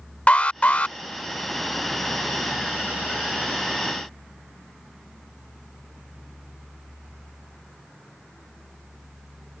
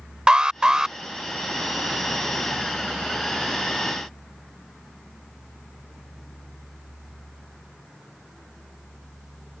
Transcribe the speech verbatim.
(no speech)